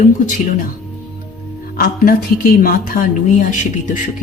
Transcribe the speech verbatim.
কলঙ্ক ছিল না, আপনা থেকেই মাথা নুয়ে আসে বিতশোকে।